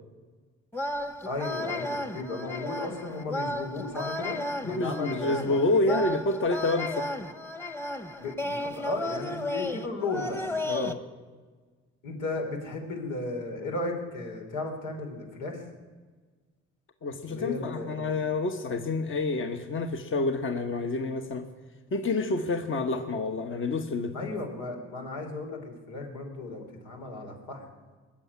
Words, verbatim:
يعني بيحط عليه توابل اه انت بتحب ال ايه رايك تعرف تعمل فراخ؟ بس مش اللي هي هتنفع. ال- احنا بص عايزين ايه يعني، خلينا في الشاوي اللي احنا هنعمله. عايزين ايه مثلا؟ ممكن نشوي فراخ مع اللحمه، والله يعني ندوس في الاتنين. ايوه، ما, ما انا عايز اقول لك الفراخ برضو لو تتعمل على الفحم